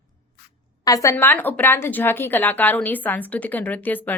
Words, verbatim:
આ સન્માન ઉપરાંત ઝાંખી કલાકારોની સાંસ્કૃતિક નૃત્ય સ્પર્ધા